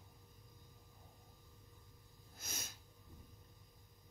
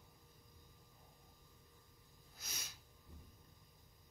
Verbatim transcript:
(no speech)